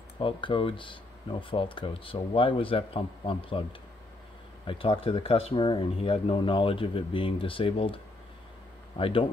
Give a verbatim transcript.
Fault codes, no fault codes. So why was that pump unplugged? I talked to the customer and he had no knowledge of it being disabled. I don't